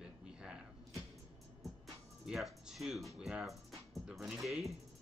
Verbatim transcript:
we have we have two. We have the Renegade